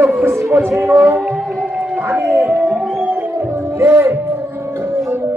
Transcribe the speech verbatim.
খুশি করছে আমি